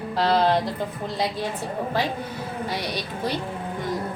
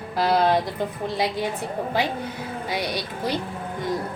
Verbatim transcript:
দুটো ফুল লাগিয়েছি খোপায়, এইটুকুই।